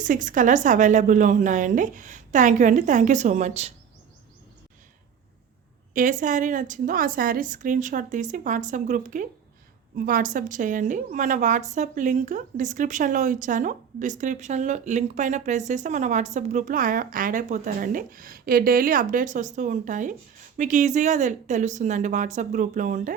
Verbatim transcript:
Six colours అవైలబుల్లో ఉన్నాయండి. Thank you అండి. Thank you so much. ఏ శారీ నచ్చిందో ఆ శారీ స్క్రీన్ షాట్ తీసి వాట్సాప్ గ్రూప్కి వాట్సాప్ చేయండి. మన వాట్సాప్ లింక్ డిస్క్రిప్షన్లో ఇచ్చాను. డిస్క్రిప్షన్లో లింక్ పైన ప్రెస్ చేస్తే మన వాట్సాప్ గ్రూప్లో యాడ్ అయిపోతారండి. ఏ డైలీ అప్డేట్స్ వస్తూ ఉంటాయి, మీకు ఈజీగా తెలుస్తుందండి వాట్సాప్ గ్రూప్లో ఉంటే.